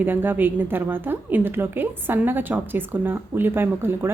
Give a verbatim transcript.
విధంగా వేగిన తర్వాత ఇందులోకి సన్నగా చాప్ చేసుకున్న ఉల్లిపాయ ముక్కలను కూడా